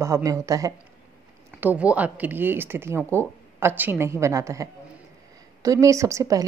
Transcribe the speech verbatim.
भाव में होता है तो वो आपके लिए स्थितियों को अच्छी नहीं बनाता है। तो इनमें सबसे पहली